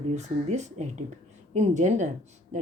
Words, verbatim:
producing this A T P. In general, the